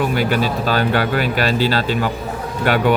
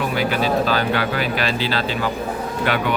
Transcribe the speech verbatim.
May ganito tayong gagawin kaya hindi natin magagawa